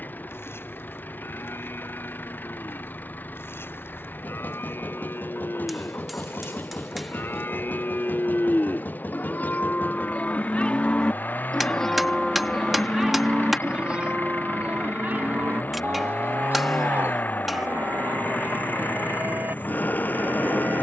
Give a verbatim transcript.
(no speech)